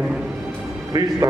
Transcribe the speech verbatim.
Please stop.